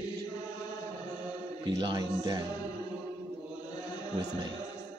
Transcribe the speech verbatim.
be lying down with me.